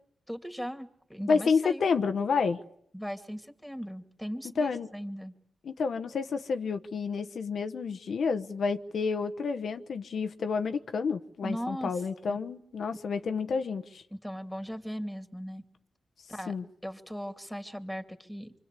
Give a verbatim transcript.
Tudo já, ainda Vai ser mais em saiu setembro, não vai? vai ser em setembro, tem uns Então, meses eu- ainda. então, eu não sei se você viu que nesses mesmos dias vai ter outro evento de futebol americano lá em São Paulo. Nossa, Então, nossa, vai ter muita gente. então é bom já ver mesmo, né. Tá, Sim. eu tô com o site aberto aqui,